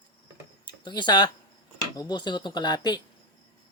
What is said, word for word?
Itong isa, ubusin ko itong kalahati.